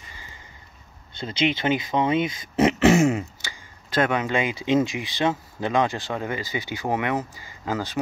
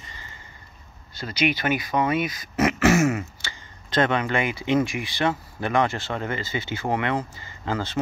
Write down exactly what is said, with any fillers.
So the G twenty-five turbine blade inducer, the larger side of it is fifty-four mil and the small